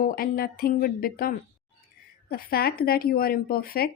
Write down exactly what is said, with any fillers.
and nothing would become. The fact that you are imperfect